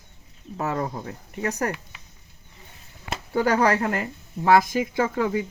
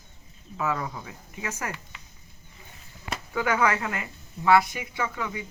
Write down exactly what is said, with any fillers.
বারো হবে, ঠিক আছে। তো দেখো এখানে মাসিক চক্রবৃদ্ধি